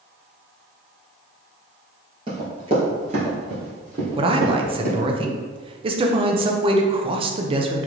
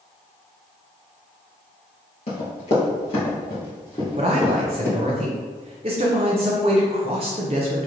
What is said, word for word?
"What I'd like," said Dorothy, "is to find some way to cross the desert